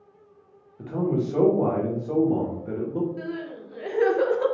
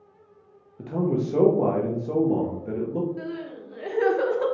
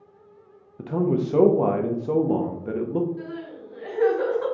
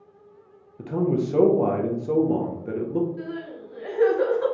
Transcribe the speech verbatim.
The tongue was so wide and so long that it looked